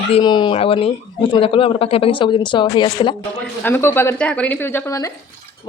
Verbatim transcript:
दी मु आगनी भूत मजा कलु आम पाखे पाखे सब जिन है आसाला आम कौ पागे चाह कर पिउज आप